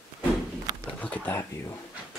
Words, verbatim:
But look at that view.